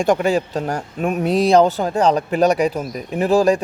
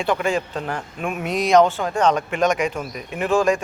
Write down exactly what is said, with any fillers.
అయితే ఒకటే చెప్తున్నా, నువ్వు మీ అవసరం అయితే వాళ్ళకి పిల్లలకైతే ఉంది. ఇన్ని రోజులు అయితే